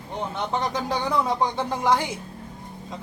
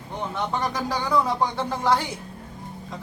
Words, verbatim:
Oh, napakagandang ano, napakagandang lahi.